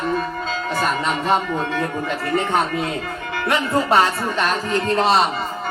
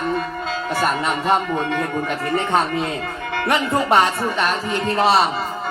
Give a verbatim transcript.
ประสานนำท่าบุญเฮ็ดบุญกฐินในครั้งนี้เงินทุกบาททุกสตางค์ที่พี่น้อง